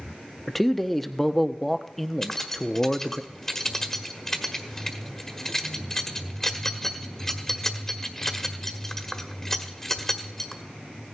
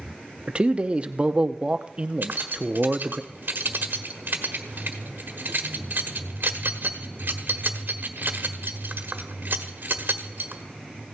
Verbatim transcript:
For two days, Bobo walked inland toward the ground.